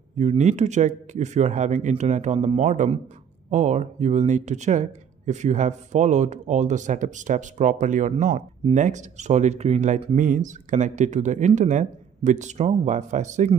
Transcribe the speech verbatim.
You need to check if you are having internet on the modem, or you will need to check if you have followed all the setup steps properly or not. Next, solid green light means connected to the internet with strong Wi-Fi signal.